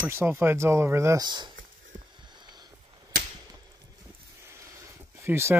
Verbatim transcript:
copper sulfides all over this. A few cents.